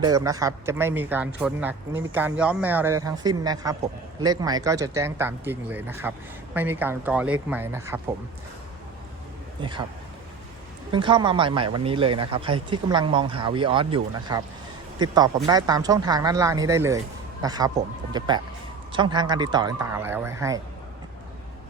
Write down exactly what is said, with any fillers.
เดิมนะครับจะไม่มีการชนหนักไม่มีการย้อมแมวอะไรทั้งสิ้นนะครับผมเลขใหม่ก็จะแจ้งตามจริงเลยนะครับไม่มีการกอเลขใหม่นะครับผมนี่ครับเพิ่งเข้ามาใหม่ๆวันนี้เลยนะครับใครที่กำลังมองหา Vios อยู่นะครับติดต่อผมได้ตามช่องทางด้านล่างนี้ได้เลยนะครับผมผมจะแปะช่องทางการติดต่อต่างๆอะไรไว้ให้